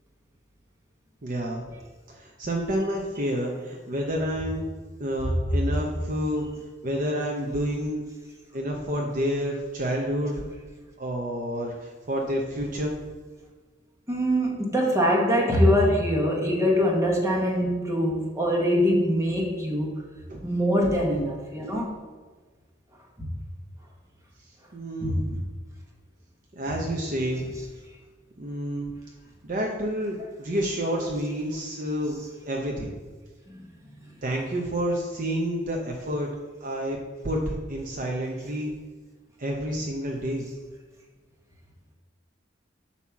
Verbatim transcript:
Yeah. Sometimes I fear whether I'm uh, enough, uh, whether I'm doing enough for their childhood or for their future. Mm, the fact that you are here, eager to understand and improve, already make you more than enough, you know. Mm, as you say, mm, that uh, reassures means uh, everything. Thank you for seeing the effort I put in silently every single day.